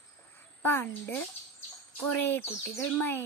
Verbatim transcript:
പണ്ട് കുറേ കുട്ടികൾ